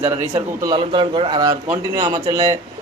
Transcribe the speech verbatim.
যারা রেসার কবুতর লালন পালন করেন আর কন্টিনিউ আমার চ্যানেলে